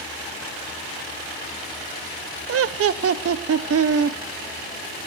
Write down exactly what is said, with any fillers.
(no speech)